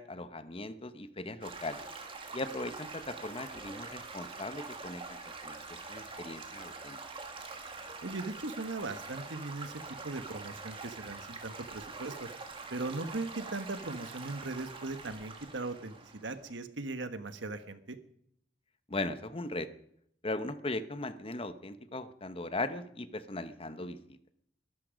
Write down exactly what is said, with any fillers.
alojamientos y ferias locales y aprovechan plataformas de turismo responsable que conectan consumidores con experiencias auténticas. Oye, de hecho suena bastante bien ese tipo de promoción que se dan sin tanto presupuesto, pero ¿no creen que tanta promoción en redes puede también quitar autenticidad si es que llega demasiada gente? Bueno, eso es un reto, pero algunos proyectos mantienen lo auténtico ajustando horarios y personalizando visitas.